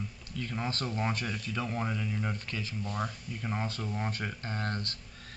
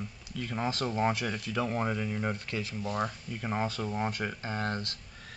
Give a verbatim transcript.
You can also launch it if you don't want it in your notification bar. You can also launch it as